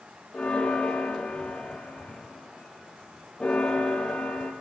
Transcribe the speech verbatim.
(no speech)